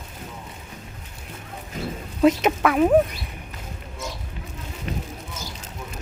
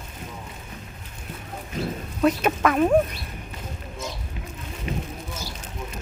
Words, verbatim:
โอ้ยกระเป๋า